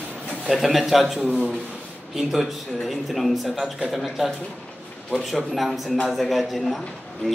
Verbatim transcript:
ከተመቻችሁ ሂንቶች ሂንት ነው የምንሰጣችሁ ከተመቻችሁ ወርክሾፕ ምናምን ስናዘጋጅና